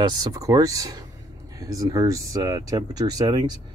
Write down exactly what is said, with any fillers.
Yes, of course, his and hers uh, temperature settings.